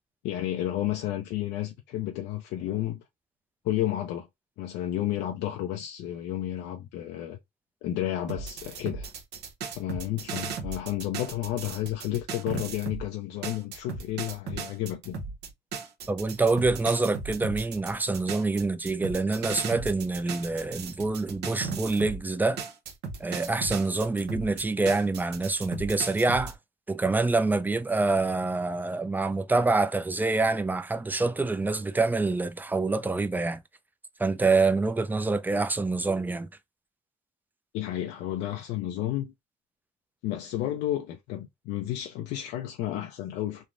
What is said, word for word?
يعني اللي هو مثلا في ناس بتحب تلعب في اليوم كل يوم عضلة، مثلا يوم يلعب ظهره بس، يوم يلعب آه، دراع بس كده. تمام، هنظبطها مع بعض، عايز اخليك تجرب يعني كذا نظام ونشوف ايه اللي هيعجبك يعني. طب وانت وجهة نظرك كده مين احسن نظام يجيب نتيجة؟ لان انا سمعت ان ال- البول البوش بول ليجز ده آه، احسن نظام بيجيب نتيجة يعني مع الناس ونتيجة سريعة. وكمان لما بيبقى مع متابعة تغذية يعني مع حد شاطر الناس بتعمل تحولات رهيبة يعني. فانت من وجهة نظرك ايه احسن نظام يعني؟ دي حقيقة، هو ده أحسن نظام. بس برضو أنت مفيش مفيش حاجة اسمها أحسن أوي